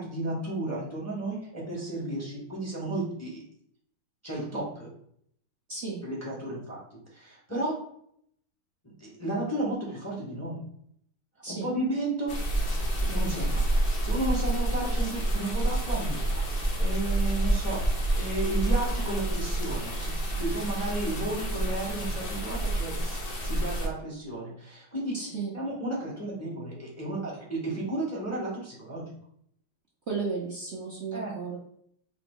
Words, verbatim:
di natura intorno a noi è per servirci, quindi siamo noi i i cioè il top Sì. delle creature infatti. Però ehm, la natura è molto più forte di noi. Un po' Sì. di vento e non c'è. Se uno non sa nuotare così non lo racconti. Ehm, non so, ehm, i viaggi con la pressione, se tu magari voli con l'aereo in un certo modo perché si perde la pressione. Quindi Sì. siamo una creatura debole e e una e e figurati allora il lato psicologico. Quello è verissimo, son Eh. d'accordo.